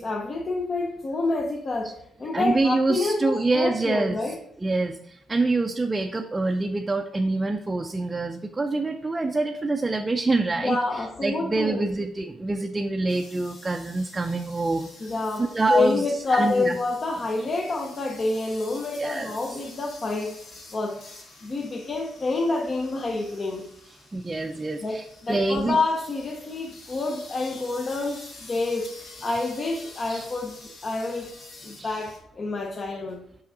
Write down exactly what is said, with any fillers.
Everything felt so magical, and And that we used happiness to, was so yes, pure, yes, right? yes. And we used to wake up early without anyone forcing us because we were too excited for the celebration, right? Yeah, Like so they were true. visiting, visiting relative, cousins coming home, Yeah, the playing with house, and cousins was the highlight of the day, and no matter how yes. big the fight was, we became friends again by evening. Yes, yes. That, that was Playing with, a seriously good and golden days. I wish I could I will back in my childhood.